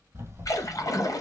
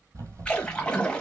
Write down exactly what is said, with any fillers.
(no speech)